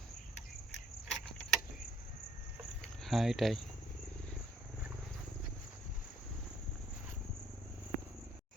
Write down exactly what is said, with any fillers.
হ্যাঁ এটাই।